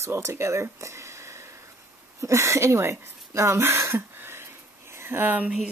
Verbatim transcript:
well together. Anyway, um, um, he